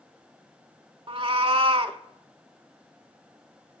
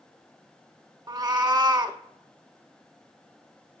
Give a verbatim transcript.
(no speech)